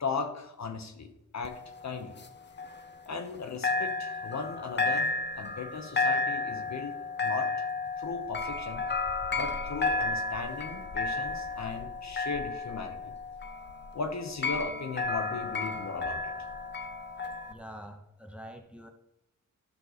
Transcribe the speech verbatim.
talk honestly, act kindly, and respect one another. A better society is built not through perfection but through understanding, patience, and shared humanity. What is your opinion? What do you believe more about it? Yeah, right. You